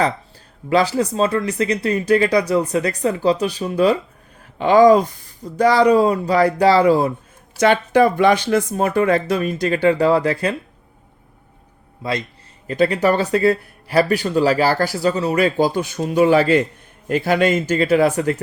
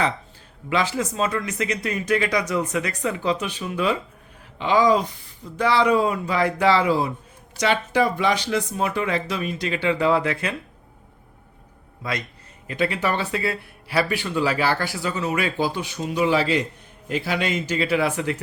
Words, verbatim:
Brushless motor নিচে কিন্তু integrator জ্বলছে, দেখছেন কত সুন্দর। অফ দারুণ ভাই দারুণ, চারটা ব্রাশলেস মোটর একদম ইন্টিগ্রেটর দেওয়া। দেখেন ভাই এটা কিন্তু আমার কাছ থেকে হ্যাপি সুন্দর লাগে, আকাশে যখন উড়ে কত সুন্দর লাগে। এখানে ইন্টিগ্রেটর আছে দেখতে